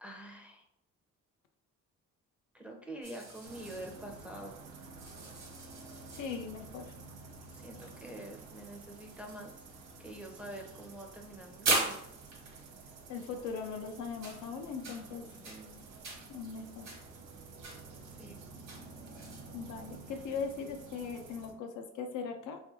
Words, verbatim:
Ay, creo que iría con mi yo del pasado. Sí, mejor. Siento que me necesita más que yo saber cómo va a terminar mi vida. El futuro no lo sabemos aún, entonces es mejor. Sí. Vale, ¿qué te iba a decir? Es que tengo cosas que hacer acá.